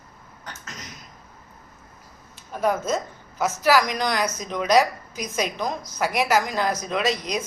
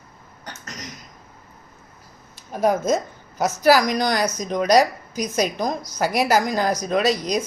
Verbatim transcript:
அதாவது first amino ஆசிடோட B சைட்டும் second amino ஆசிடோட ஏ